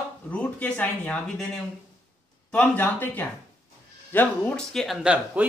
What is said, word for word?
Root के sign यहां भी देने होंगे। तो हम जानते क्या है, जब रूट्स के अंदर कोई